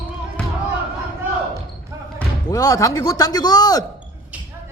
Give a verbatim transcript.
뭐야, 단기 굿, 단기 굿!